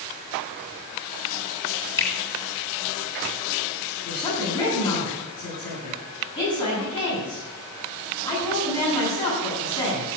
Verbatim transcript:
There's something written on it, said Sylvia. Inside the case. I told the man myself what to say.